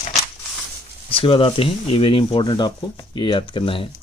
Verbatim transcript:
इसके बाद आते हैं, ये वेरी इंपॉर्टेंट, आपको ये याद करना है,